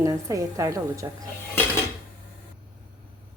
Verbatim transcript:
yeterli olacak.